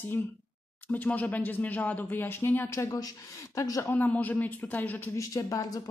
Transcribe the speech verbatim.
być może będzie zmierzała do wyjaśnienia czegoś, także ona może mieć tutaj rzeczywiście bardzo